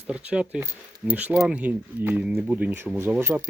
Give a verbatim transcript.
торчати, ні шланги, і не буде нічому заважати.